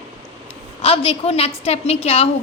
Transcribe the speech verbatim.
अब देखो next step में क्या होगा।